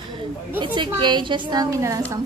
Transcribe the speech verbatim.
It's okay, just tell me na lang some